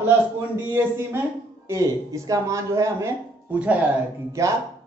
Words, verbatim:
plus point D A सी में ए, इसका मान जो है हमें पूछा जा रहा है कि क्या